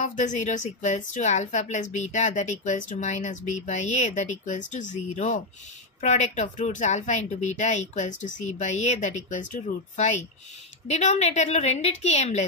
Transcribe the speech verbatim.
of the zeros equals to alpha plus beta, that equals to minus b by a, that equals to zero. Product of roots alpha into beta equals to c by a, that equals to root five. Denominator lo రెండిటికి ఏం లేదు.